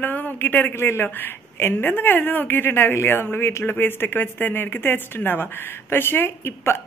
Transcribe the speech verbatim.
നോക്കിയിട്ട് ഇരിക്കില്ലല്ലോ. എൻ്റെ ഒന്നും കരുതി നോക്കിയിട്ടുണ്ടാവില്ല. നമ്മൾ വീട്ടിലുള്ള പേസ്റ്റൊക്കെ വെച്ച് തന്നെ എനിക്ക് തേച്ചിട്ടുണ്ടാവാം. പക്ഷേ ഇപ്പം